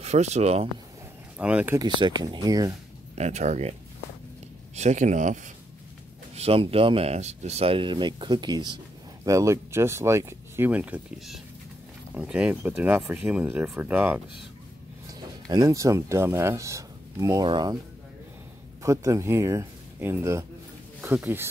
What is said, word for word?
First of all, I'm in the cookie section here at Target. Second off, some dumbass decided to make cookies that look just like human cookies. Okay, but they're not for humans, they're for dogs. And then some dumbass moron put them here in the cookie